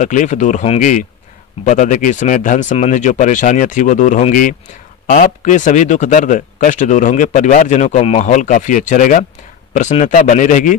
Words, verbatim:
तकलीफ दूर होंगी। बता दें कि इस समय धन संबंधी जो परेशानियां थी वो दूर होंगी। आपके सभी दुख दर्द कष्ट दूर होंगे। परिवारजनों का माहौल काफ़ी अच्छा रहेगा, प्रसन्नता बनी रहेगी।